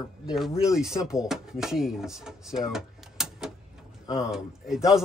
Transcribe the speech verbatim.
they're really simple machines. So um, it does